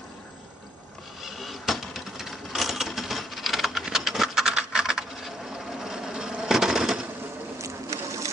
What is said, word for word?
(no speech)